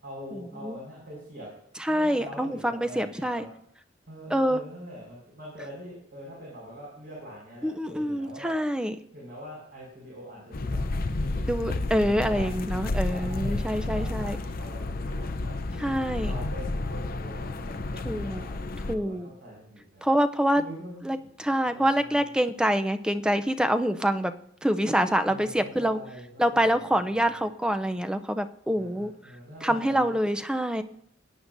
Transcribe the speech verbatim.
อืเอาอันมนั้นไปเสียบใช่เอาหูฟังไปเสียบใช่เออเออเออนั่นแหละมันมันเป็นอะไรที่เออถ้าเป็นเราเราก็เลือกร้านเนี้ยแหละถึงอืมอืมอืมถึงแม้ว่าใช่ถึงแม้ว่า iStudio อาจจะดูแบบดูเอออะไรอย่างนี้เนาะเออใช่ใช่ใช่เออใช่เอาเป็นถูกถูก เข้าใจผิดแบบเพราะว่าเพราะว่าอุ้ยมึงแรกใช่เพราะว่าแรกๆเกรงใจไงเกรงใจที่จะเอาหูฟังแบบถือวิสาสะเราไปเสียบคือเราอะไรเราไปแล้วขออนุญาตเขาก่อนอะไรเงี้ยแล้วเขาแบบโอ้เออเออนั่นแหละ ทำให้เราเลยใช่